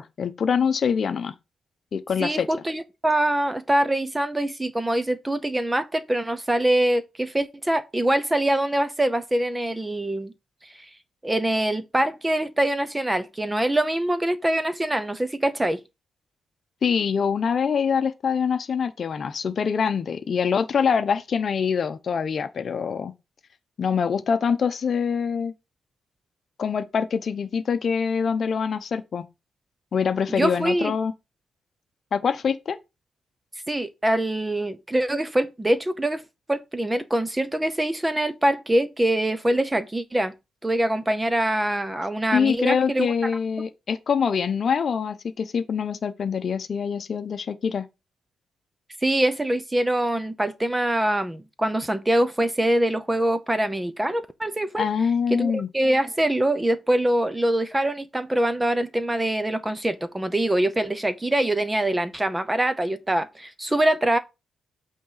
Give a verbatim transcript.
El puro anuncio hoy día nomás. Y con la Sí, fecha. justo yo estaba, estaba revisando y sí, como dices tú, Ticketmaster, pero no sale qué fecha. Igual salía dónde va a ser, va a ser en el, en el parque del Estadio Nacional, que no es lo mismo que el Estadio Nacional, no sé si cacháis. Sí, yo una vez he ido al Estadio Nacional, que bueno, es súper grande. Y el otro, la verdad es que no he ido todavía, pero no me gusta tanto ese, como el parque chiquitito que donde lo van a hacer, pues. Hubiera Yo preferido en fui, otro. ¿A cuál fuiste? sí, al, creo que fue, el- de hecho creo que fue el primer concierto que se hizo en el parque, que fue el de Shakira. Tuve que acompañar a, a una Sí, amiga creo que le gusta. que es como bien nuevo, así que sí, pues no me sorprendería si haya sido el de Shakira. Sí, ese lo hicieron para el tema mm, cuando Santiago fue sede de los Juegos Panamericanos, me parece que fue, que tuvieron Ah, que hacerlo y después lo, lo dejaron y están probando ahora el tema de, de los conciertos. Como te digo, yo fui al de Shakira y yo tenía de la entrada más barata, yo estaba súper atrás